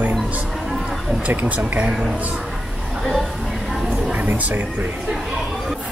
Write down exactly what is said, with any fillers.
I'm taking some candles and inside pray.